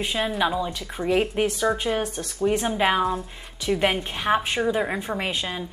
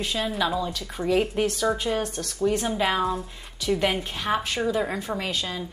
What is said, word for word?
not only to create these searches, to squeeze them down, to then capture their information